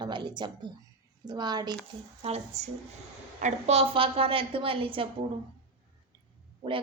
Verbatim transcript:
മല്ലിച്ചപ്പ് ഇത് വാടിയിട്ട് തിളച്ച് അടുപ്പ് ഓഫാക്കാൻ നേരത്ത് മല്ലിച്ചപ്പ് ഇടും.